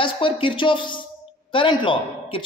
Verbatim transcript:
As per Kirchhoff's current law,